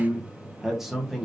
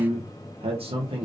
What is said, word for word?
Had something